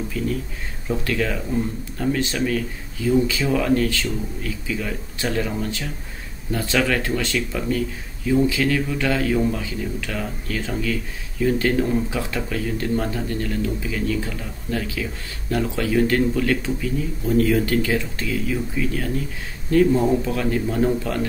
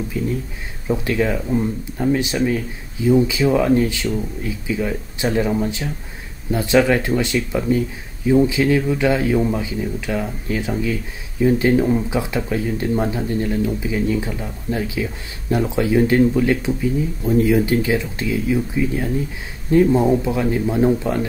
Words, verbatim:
Pini Roktiga um Nami Sami Yung Kyo Ani Shu Ikpiga Zaleramancha Natsaga Tunga Shikpami Yung Kini Buddha, Yung Makini Buddha, Nirangi Yundin um Kaktaka Yundin Manhandin and Numpiga Yinkala, Narki, Naloka Yundin Bulek Pupini, Un Yundin Kerokti, Yukwini, Ni Maumpa, Ni Manumpa.